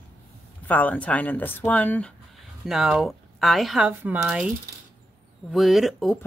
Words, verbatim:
Valentine in this one. Now I have my wood open